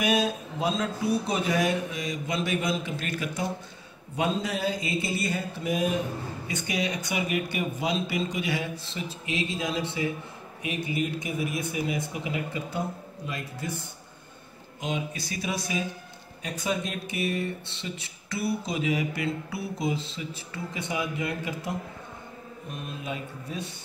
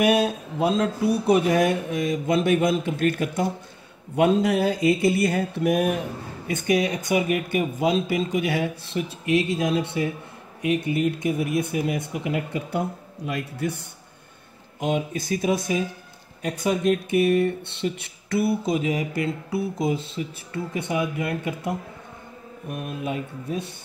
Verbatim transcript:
मैं वन और टू को जो है वन बाई वन कंप्लीट करता हूँ। वन ए के लिए है तो मैं इसके एक्सओर गेट के वन पिन को जो है स्विच ए की जानिब से एक लीड के ज़रिए से मैं इसको कनेक्ट करता हूँ लाइक दिस, और इसी तरह से एक्सओर गेट के स्विच टू को जो है पिन टू को स्विच टू के साथ ज्वाइन करता हूँ लाइक दिस।